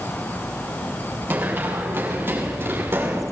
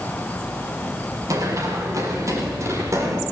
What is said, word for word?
(no speech)